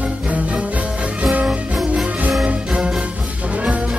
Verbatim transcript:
(no speech)